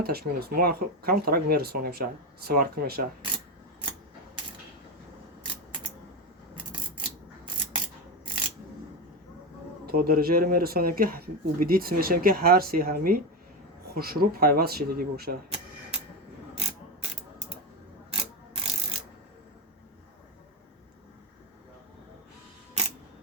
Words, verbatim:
تاش مينوس مو كم طرق ميرسون يمشي سوار كمشي تو درجه رو میرسونم که و بدید سمیشم که هر سی همی خوشرو پیوست شدگی باشه.